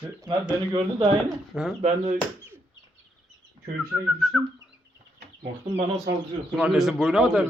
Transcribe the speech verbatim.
Beni gördü daha yeni. Hı? Ben de köy içine gitmiştim. Baktım bana saldırıyor. Annesinin boyuna mı der?